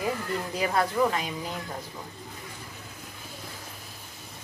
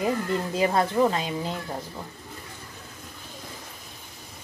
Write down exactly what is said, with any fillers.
ডিম দিয়ে ভাজবো না এমনিই ভাজবো।